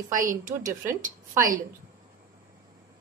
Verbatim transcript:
into different phyla.